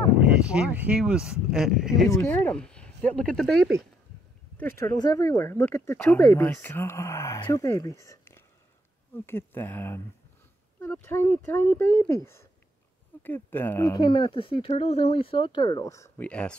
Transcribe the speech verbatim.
He, he, he was... Uh, he, he was scared him. Yeah, look at the baby. There's turtles everywhere. Look at the two oh babies. Oh my God. Two babies. Look at them. Little tiny, tiny babies. Look at them. We came out to see turtles and we saw turtles. We asked